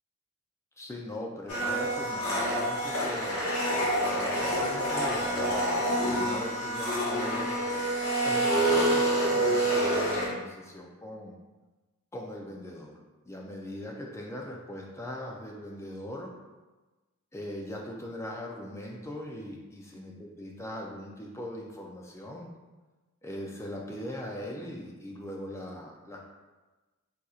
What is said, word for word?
Sí, no, prepárate, mentalmente una vez que ya esté enfocado, comienza la conversación con, con el vendedor. Y a medida que tengas respuestas del vendedor, eh, ya tú tendrás argumentos y, y si necesitas algún tipo de información, eh, se la pides a él y, y luego la, la